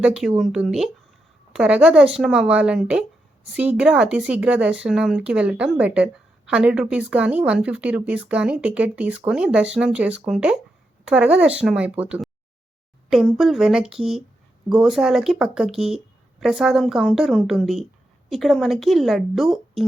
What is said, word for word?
పెద్ద క్యూ ఉంటుంది. త్వరగా దర్శనం అవ్వాలంటే శీఘ్ర అతి శీఘ్ర దర్శనంకి వెళ్ళటం బెటర్. హండ్రెడ్ రూపీస్ కానీ వన్ ఫిఫ్టీ రూపీస్ కానీ టికెట్ తీసుకొని దర్శనం చేసుకుంటే త్వరగా దర్శనం అయిపోతుంది. టెంపుల్ వెనక్కి గోశాలకి పక్కకి ప్రసాదం కౌంటర్ ఉంటుంది. ఇక్కడ మనకి లడ్డు